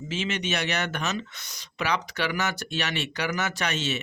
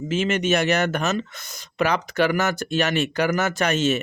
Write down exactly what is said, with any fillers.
B में दिया गया धन प्राप्त करना यानी करना चाहिए